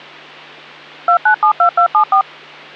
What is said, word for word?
(no speech)